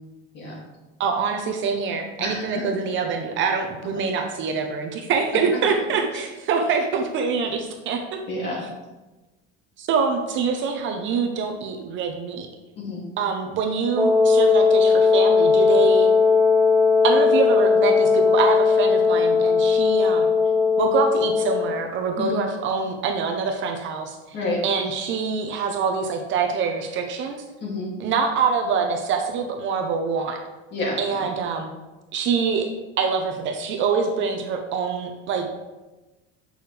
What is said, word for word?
Oh, honestly, same here. Anything that goes in the oven, I don't we may not see it ever again. So I completely understand. So so you're saying how you don't eat red meat. Um, when you serve that dish for family, do they I don't know if you ever met these people. I have a friend of mine, and she, um we'll go out to eat somewhere, or we'll go to our f own I know, another friend's house, Right. and she has all these, like, dietary restrictions, Mhm. not out of a necessity, but more of a want, Yeah. and, um, she I love her for this, she always brings her own, like